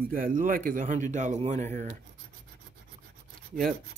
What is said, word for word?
We got, look like it's a hundred dollar winner here. Yep,